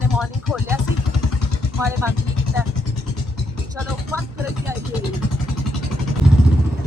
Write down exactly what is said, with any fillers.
ਨੇ ਮਾਰਨਿੰਗ ਖੋਲਿਆ ਸੀ, ਮਾਰੇ ਬੰਦ ਨਹੀਂ ਕੀਤਾ। ਚਲੋ ਮਸਤ ਰੱਖਿਆ ਜੀ।